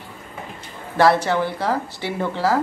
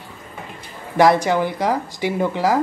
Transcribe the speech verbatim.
दाल चावल का स्टीम ढोकला।